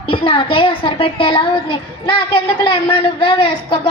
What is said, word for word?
ఇది నాకే అసలు పెట్టేలా ఉంది. నాకెందుకులే అమ్మా, నువ్వే వేసుకో.